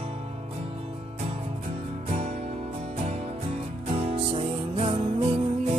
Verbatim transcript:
(no speech)